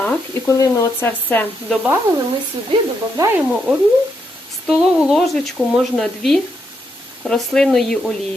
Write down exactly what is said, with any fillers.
Так, і коли ми оце все додали, ми сюди додаємо одну столову ложечку, можна дві, рослинної олії.